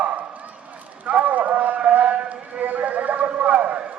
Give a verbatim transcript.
เก้าห้าแปด